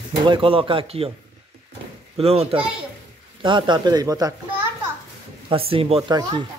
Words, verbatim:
Não vai colocar aqui, ó. Pronto. Ah, tá, peraí, botar assim, botar aqui.